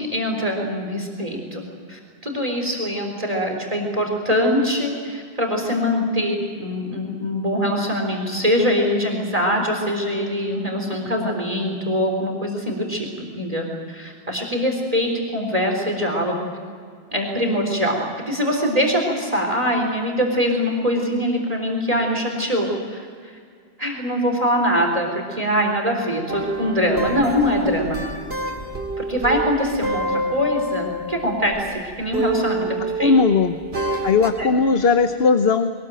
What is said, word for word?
entra o respeito. Tudo isso entra tipo, é importante para você manter um um um bom relacionamento, seja ele de amizade ou seja ele um relaciona um casamento ou alguma coisa assim do tipo, entendeu. Acho que respeito e conversa e diálogo é primordial, porque se você deixa passar: "Ai, minha amiga fez uma coisinha ali pra mim que, ai, me chateou. Ai, não vou falar nada, porque, ai, nada a ver, tô com drama". Não, não é drama. Porque vai acontecer uma outra coisa, o que acontece? Que nenhum relacionamento é perfeito. Acúmulo. Aí o acúmulo gera a explosão.